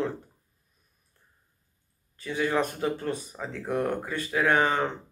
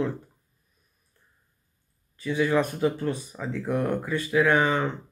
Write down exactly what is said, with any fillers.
mult. cincizeci la sută plus, adică creșterea